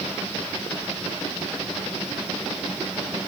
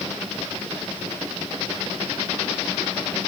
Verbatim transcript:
(no speech)